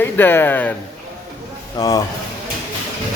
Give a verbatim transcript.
Aiden. Oh.